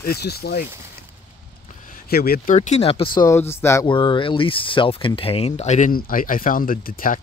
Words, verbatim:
it's just like, okay, we had thirteen episodes that were at least self-contained. I didn't, I, I found the detect